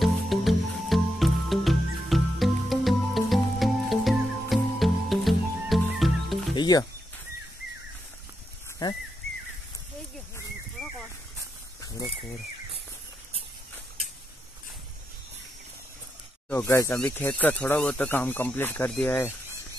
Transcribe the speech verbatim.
Iya. Hah? Iya, तो guys अभी खेत का थोड़ा बहुत काम कंप्लीट कर दिया है।